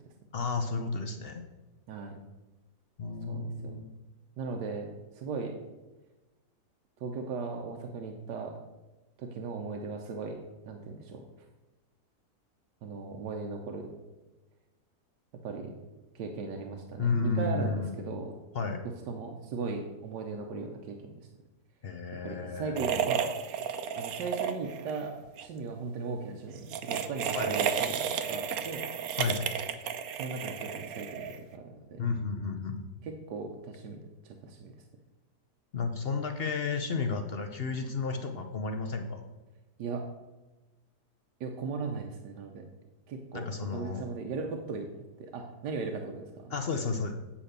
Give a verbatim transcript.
ああ、そういうことですね。はい。そうなんですよ。なので、すごい、東京から大阪に行った時の思い出はすごい、なんて言うんでしょう。あの、思い出に残る、やっぱり経験になりましたうーね。にかいあるんですけん。ど、はい。どっちともすごい思い出に残るような経験でした。へやっぱり最後は、あの最初に行った趣味は本当に大きな趣味なんですけど、やっぱりはい。それを趣味があって、はい。その中に特に最後のことがあるのうん、うん、うで、ん、結構多趣味っちゃ多趣味ですね。うん。なんか、そんだけ趣味があったら休日の日とか困りませんか？いや、いや困らないですね。なので、結なんか構そおかげさまの、でやれることがって、あ、何をやるかってことですか？あ、そうです、そうです。そうです